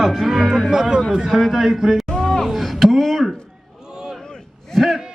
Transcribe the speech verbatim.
조금만 더 사회자의 구레 둘, 셋.